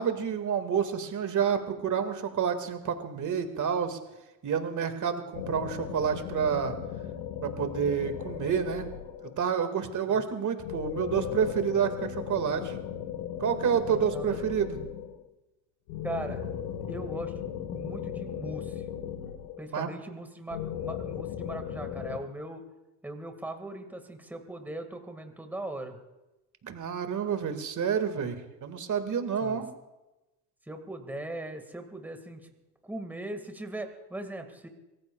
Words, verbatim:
de um almoço assim, eu já procurava um chocolatezinho para comer e tal. Ia no mercado comprar um chocolate para para poder comer, né? Eu, tava, eu, gosto, eu gosto muito, pô. O meu doce preferido é chocolate. Qual que é o teu doce preferido? Cara, eu gosto muito de mousse. Principalmente ah. mousse, de ma mousse de maracujá, cara. É o meu, é o meu favorito, assim, que se eu puder, eu tô comendo toda hora. Caramba, velho. Sério, velho. Eu não sabia, não. Sim. Se eu puder, se eu puder, assim, comer, se tiver... Por exemplo, se